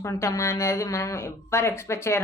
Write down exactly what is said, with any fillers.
ఉంటాం అనేది మనం ఎవ్వరు ఎక్స్పెక్ట్ చేయరు.